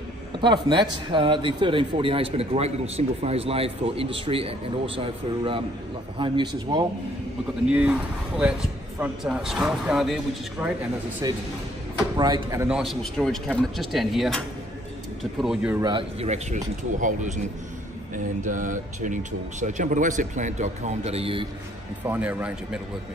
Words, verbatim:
Apart from that, uh, the thirteen forty A has been a great little single phase lathe for industry and also for um, like for home use as well. We've got the new pull out front uh, scroll car there, which is great, and as I said, foot brake and a nice little storage cabinet just down here to put all your uh, your extras and tool holders and and uh, tuning tools. So jump onto asset plant dot com dot A U and find our range of metalwork